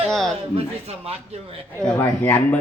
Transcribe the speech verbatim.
มันสิสมัครอยู่ไหมแต่ว่าเห็น